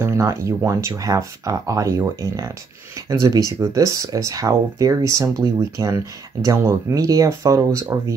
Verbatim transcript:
or not you want to have uh, audio in it. And so basically this is how very simply we can download media, photos, or videos